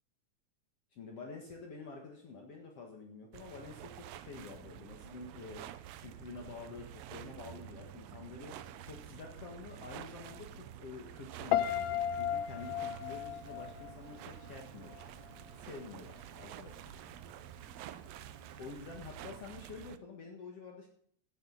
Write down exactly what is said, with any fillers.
Şimdi Valencia'da benim arkadaşım var. Benim de fazla bilgim yok ama Valencia çok şey yapıyor. Eski e, kültürüne bağlı, kültürüne bağlı bir yer. İnsanları çok sıcak kanlı, aynı zamanda çok e, kötü. Çünkü kendi kültürleri dışında başka insanları çok şey yapmıyor. Sevmiyor. O yüzden hatta sen de şöyle yapalım. Benim de o civarda